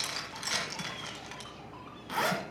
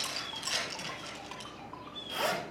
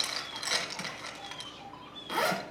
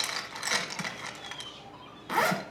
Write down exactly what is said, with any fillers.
(no speech)